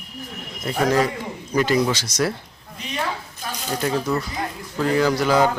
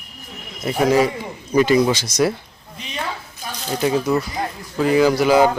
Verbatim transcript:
এখানে মিটিং বসেছে। এটা কিন্তু কুড়িগ্রাম জেলার